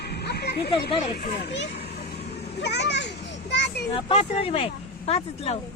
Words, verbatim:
तिथंच गाड्या पाच रोज बाय पाचच लाव.